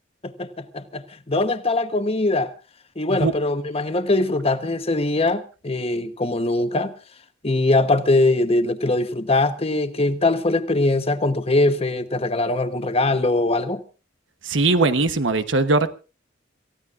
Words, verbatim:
¿Dónde está la comida? Y bueno, pero me imagino que disfrutaste ese día eh, como nunca. Y aparte de, de lo que lo disfrutaste, ¿qué tal fue la experiencia con tu jefe? ¿Te regalaron algún regalo o algo? Sí, buenísimo. De hecho, yo